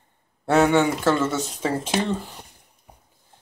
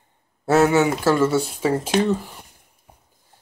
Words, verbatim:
And then come to this thing too.